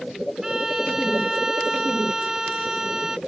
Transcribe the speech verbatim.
(no speech)